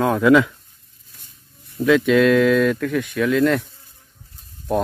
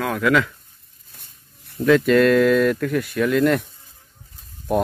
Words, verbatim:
Nó thế này. Đây chế tức là xía lên này.